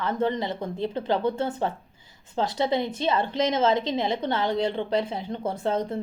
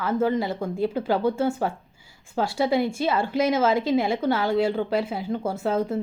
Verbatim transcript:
ఆందోళన నెలకొంది. ఇప్పుడు ప్రభుత్వం స్వ స్పష్టతనిచ్చి అర్హులైన వారికి నెలకు నాలుగు వేల రూపాయల పెన్షన్ కొనసాగుతుంది.